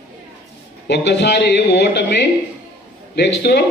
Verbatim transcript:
ఒక్కసారి ఓటమి, నెక్స్ట్